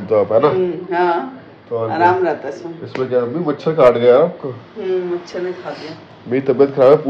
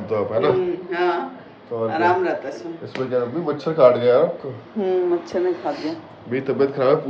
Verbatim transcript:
तो आप है ना? हाँ तो आराम रहता है इसमें। इसमें क्या अभी मच्छर काट गया आपको? हम्म मच्छर ने खा गया। मेरी तबीयत खराब है।